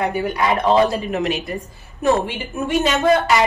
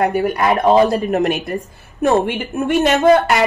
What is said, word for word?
They will add all the denominators. No, we, we never add